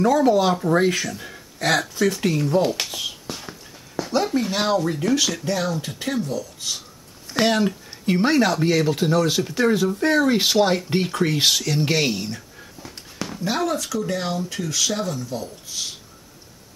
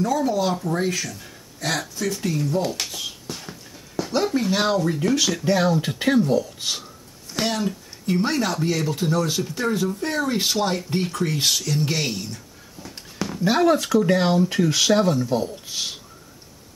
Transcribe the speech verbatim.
normal operation at fifteen volts. Let me now reduce it down to ten volts. And you may not be able to notice it, but there is a very slight decrease in gain. Now let's go down to seven volts.